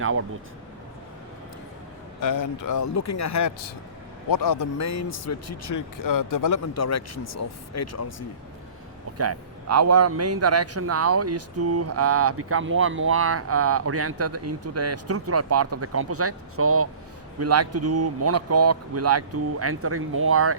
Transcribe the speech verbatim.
our booth. And uh, looking ahead, what are the main strategic uh, development directions of H R Z? Okay, our main direction now is to uh, become more and more uh, oriented into the structural part of the composite. So we like to do monocoque, we like to enter in more